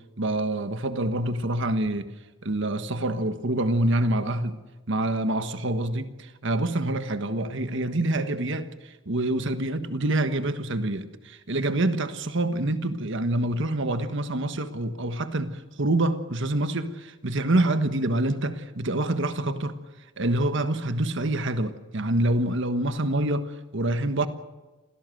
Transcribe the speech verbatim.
ب- بفضل برضو بصراحة يعني السفر أو الخروج عموما يعني مع الأهل، مع مع الصحاب قصدي. آه، بص أنا هقول لك حاجة، هو هي هي دي ليها إيجابيات و- وسلبيات، ودي ليها إيجابيات وسلبيات. الإيجابيات بتاعت الصحاب إن أنتوا ب- يعني لما بتروحوا مع بعضيكم مثلا مصيف أو أو حتى خروجة مش لازم مصيف، بتعملوا حاجات جديدة بقى اللي أنت بتبقى واخد راحتك أكتر. اللي هو بقى بص هتدوس في أي حاجة بقى، يعني لو لو مثلا مية ورايحين بحر